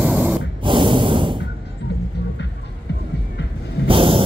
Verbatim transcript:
(no speech)